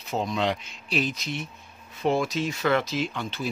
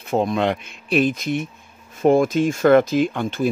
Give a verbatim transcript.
from uh, eighty, forty, thirty and twenty.